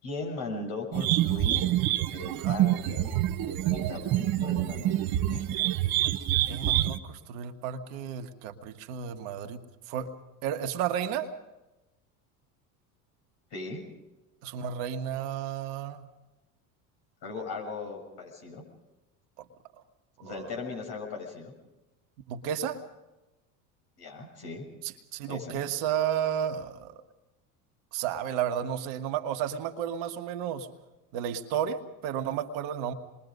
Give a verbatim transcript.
¿Quién mandó construir el parque El Capricho de Madrid? ¿Quién mandó construir el parque El Capricho de Madrid? ¿Fue, era- ¿es una reina? Sí, Es una reina. algo, algo parecido. O sea, el término es algo parecido. ¿Duquesa? Ya, Sí, sí, sí, esa. duquesa. Sabe, la verdad no sé. No me- o sea, sí me acuerdo más o menos de la historia, pero no me acuerdo el nombre.